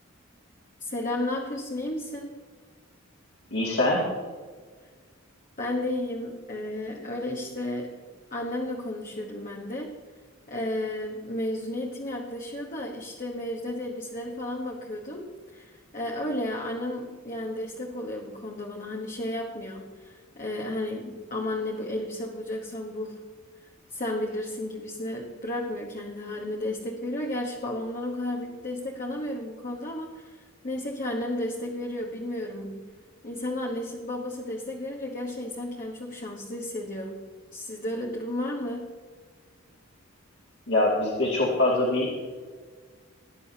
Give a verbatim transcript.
Selam, ne yapıyorsun? İyi misin? İyi sen? Ben de iyiyim. Ee, öyle işte annemle konuşuyordum ben de. Ee, mezuniyetim yaklaşıyor da işte mezuniyet elbiseleri falan bakıyordum. Ee, öyle ya annem yani destek oluyor bu konuda bana. Hani şey yapmıyor. Ee, hani aman ne bu elbise bulacaksan bul. Sen bilirsin gibisine bırakmıyor, kendi halime destek veriyor. Gerçi babamdan o kadar büyük destek alamıyorum bu konuda ama neyse ki annem destek veriyor, bilmiyorum. İnsanın annesi babası destek verince gerçekten insan kendini çok şanslı hissediyor. Sizde öyle durum var mı? Ya bizde çok fazla değil.